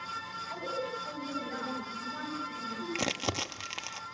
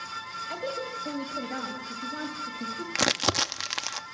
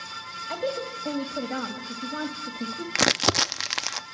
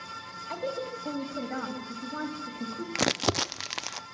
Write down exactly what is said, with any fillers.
I think it's going to put it on because he wants to compete.